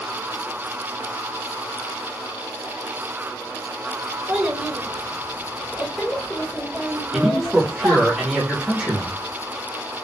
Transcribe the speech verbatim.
Did you procure any of your countrymen?